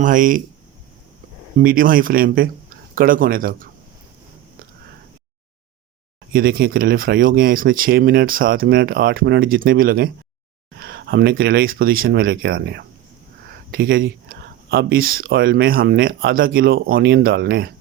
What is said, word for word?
High medium high flame पे कड़क होने तक। ये देखें करेले फ्राई हो गए हैं। इसमें छः मिनट सात मिनट आठ मिनट जितने भी लगें हमने करेले इस पोजीशन में लेके आने हैं। ठीक है जी। अब इस ऑयल में हमने आधा किलो ऑनियन डालने हैं।